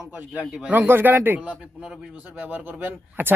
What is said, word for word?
রংকশ guarantee ভাই রংকশ guarantee আপনি পনেরো বিশ বছর ব্যবহার করবেন। আচ্ছা